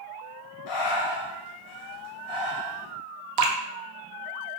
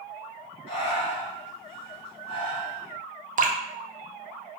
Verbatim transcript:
(no speech)